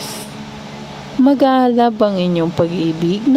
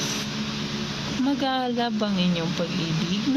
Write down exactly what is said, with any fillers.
Magalab ang inyong pag-ibig